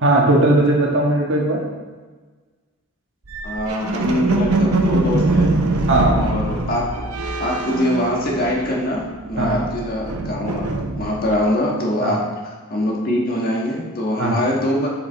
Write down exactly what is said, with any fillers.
हाँ total budget बताओ मेरे को एक बार। हाँ और आप आप मुझे वहाँ से गाइड करना, मैं हाँ आपके गाँव वहाँ पर आऊँगा तो आप हम लोग तीन हो जाएंगे तो हाँ हमारे दो